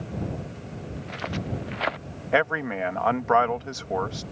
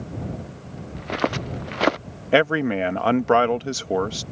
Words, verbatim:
Every man unbridled his horse,